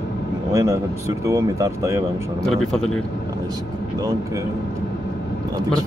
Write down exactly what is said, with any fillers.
وين surtout met tarta ja, maar zo. Dat heb je van de leer. Donc,